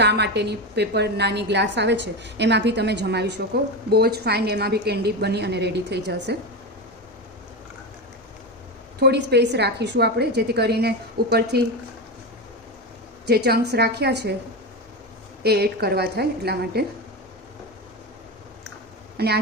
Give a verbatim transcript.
આ માટેની પેપર નાની ગ્લાસ આવે છે એમાં બી તમે જમાવી શકો. બહુ જ ફાઇન, એમાં બી કેન્ડી બની અને રેડી થઈ જશે. થોડી સ્પેસ રાખીશું આપણે, જેથી કરીને ઉપરથી જે ચંક્સ રાખ્યા છે એ એડ કરવા થાય એટલા માટે. અને આ